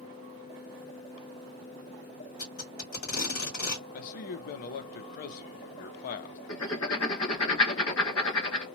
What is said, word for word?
I see you've been elected president of your class.